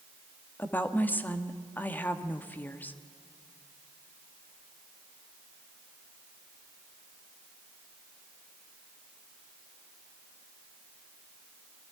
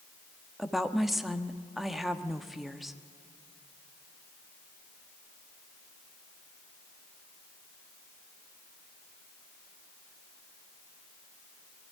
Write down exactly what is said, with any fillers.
About my son, I have no fears.